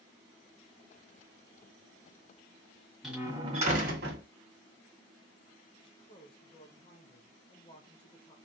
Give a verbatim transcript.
Close the door behind him and walk into the car.